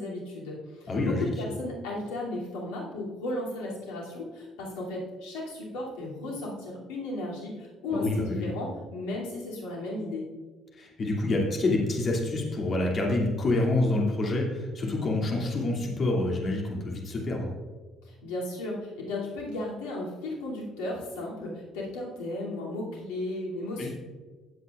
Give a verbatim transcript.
habitudes. Ah oui, Beaucoup de logique. personnes alternent les formats pour relancer la respiration parce qu'en fait, chaque support fait ressortir une énergie ou un Oui, style bah, oui, oui. différent, même si c'est sur la même idée. Mais du coup, il y a est-ce qu'il y a des petites astuces pour, voilà, garder une cohérence dans le projet? Surtout quand on change souvent de support, heu, j'imagine qu'on peut vite se perdre. Bien sûr, eh bien, tu peux garder un fil conducteur simple, tel qu'un thème ou un mot-clé, une émotion. Oui.